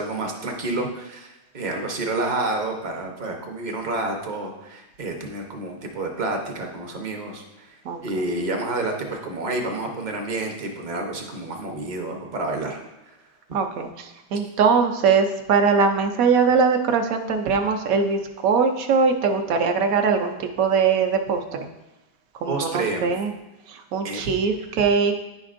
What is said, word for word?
algo más tranquilo, eh, algo así relajado para, para convivir un rato, eh, tener como un tipo de plática con los amigos. Okay. Y ya más adelante pues como, hey, vamos a poner ambiente y poner algo así como más movido, algo para bailar. Ok. Entonces, para la mesa ya de la decoración tendríamos el bizcocho y te gustaría agregar algún tipo de, de postre, como no Postre, sé, un eh, cheesecake.